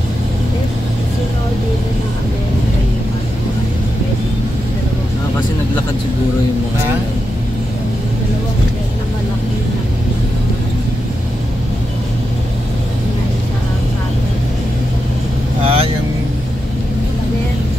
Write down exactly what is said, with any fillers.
Ah, kasi naglakad siguro yung mga ha? Dalawang bed na malaki na sa ah, yung